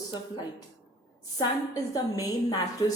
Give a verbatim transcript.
of light. Sun is the main natural